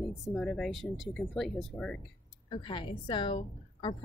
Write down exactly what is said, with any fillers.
needs some motivation to complete his work. Okay, so our